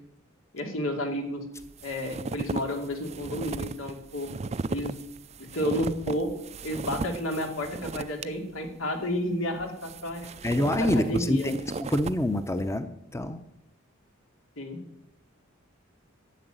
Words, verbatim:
E assim, meus amigos, é, eles moram no mesmo condomínio, então, tipo, eles, se eu não for, eles batem aqui na minha porta, capaz de até entrar em casa e me arrastar pra... Melhor ainda, que você não tem desculpa nenhuma, tá ligado? Então... Sim.